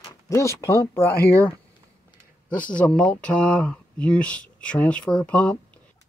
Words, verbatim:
This pump right here, this is a multi-use transfer pump.